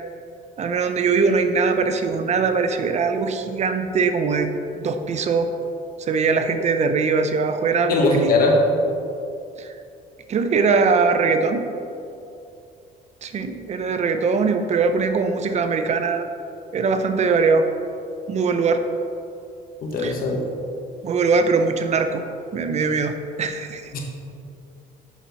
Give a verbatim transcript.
Al menos donde yo vivo no hay nada parecido, nada parecido. Era algo gigante, como de dos pisos. Se veía la gente desde arriba hacia abajo. Era ¿Qué música brutal. era? Creo que era reggaetón. Sí, era de reggaetón, y- pero igual ponían como música americana. Era bastante variado. Muy buen lugar. Interesante. Muy buen lugar, pero mucho narco. Me, me dio miedo.